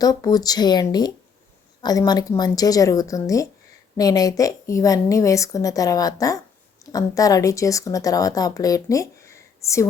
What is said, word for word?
తో పూజ చేయండి, అది మనకి మంచే జరుగుతుంది. నేనైతే ఇవన్నీ వేసుకున్న తర్వాత అంతా రెడీ చేసుకున్న తర్వాత ఆ ప్లేట్ని శివు